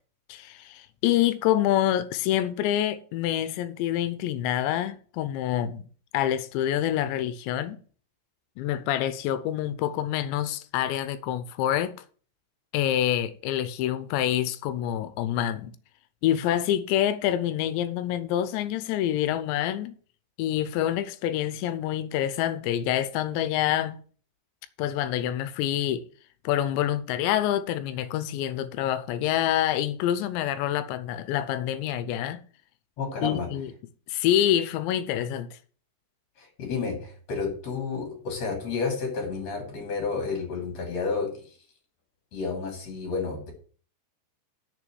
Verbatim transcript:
Y como siempre me he sentido inclinada como al estudio de la religión, me pareció como un poco menos área de confort eh, elegir un país como Oman. Y fue así que terminé yéndome dos años a vivir a Oman y fue una experiencia muy interesante. Ya estando allá, pues cuando yo me fui por un voluntariado, terminé consiguiendo trabajo allá, incluso me agarró la, panda- la pandemia allá. Oh, caramba. Y sí, fue muy interesante. Y dime, pero tú, o sea, tú llegaste a terminar primero el voluntariado y, y aún así, bueno,